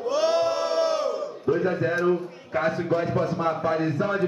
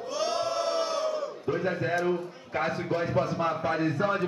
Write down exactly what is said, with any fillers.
dois a zero, Cássio God, próxima aparição de